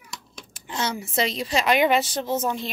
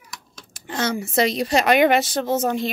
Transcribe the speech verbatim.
Um, so you put all your vegetables on here.